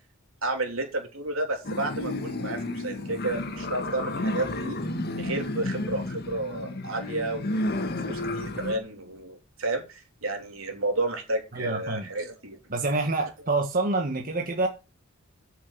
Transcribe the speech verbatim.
أعمل اللي أنت بتقوله ده، بس بعد ما أكون معايا فلوس، لإن كده، كده مش هتعرف تعمل الحاجات دي غير بخبرة، خبرة عالية وفلوس كتير كمان وفاهم؟ يعني الموضوع محتاج أيوه، فاهم. حاجات كتير. بس يعني إحنا توصّلنا إن كده، كده